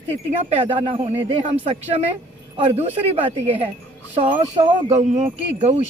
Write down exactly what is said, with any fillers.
स्थितियाँ पैदा ना होने दें, हम सक्षम हैं। और दूसरी बात यह है, सौ सौ गौओं की गौ